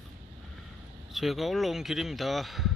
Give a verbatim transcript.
제가 올라온 길입니다.